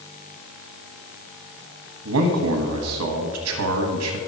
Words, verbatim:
One corner I saw was charred and shattered.